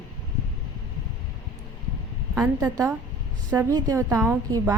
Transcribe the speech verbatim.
अंततः सभी देवताओं की बात